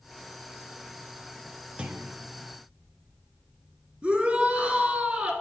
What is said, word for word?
(no speech)